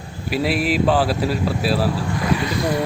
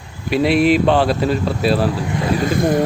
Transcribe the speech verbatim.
പിന്നെ ഈ ഭാഗത്തിനൊരു പ്രത്യേകത ഉണ്ട് കേട്ടോ. ഇതിൻ്റെ